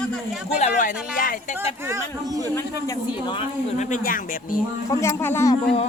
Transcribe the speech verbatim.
คู่ละร้อยนึงยายแต่แต่ผืนมันผืนมันเป็นจังสีเนาะผืนมันเป็นยางแบบนี้ของยางพาราบ่